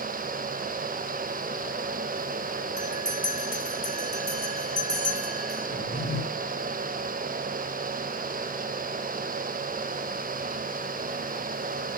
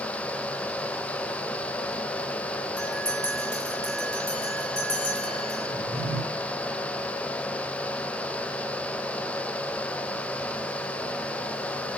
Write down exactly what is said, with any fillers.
(no speech)